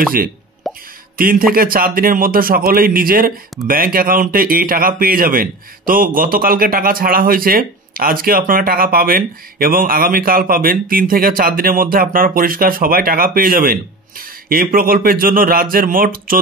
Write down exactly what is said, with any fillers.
হয়েছে। তিন থেকে চার দিনের মধ্যে সকলেই নিজের ব্যাংক অ্যাকাউন্টে এই টাকা পেয়ে যাবেন। তো গতকালকে টাকা ছাড়া হয়েছে, আজকে আপনারা টাকা পাবেন এবং আগামীকাল পাবেন। তিন থেকে চার দিনের মধ্যে আপনারা পরিষ্কার সবাই টাকা পেয়ে যাবেন। এই প্রকল্পের জন্য রাজ্যের মোট